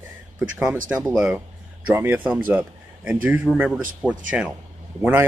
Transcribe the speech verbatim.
Put your comments down below. Drop me a thumbs up. And do remember to support the channel. When I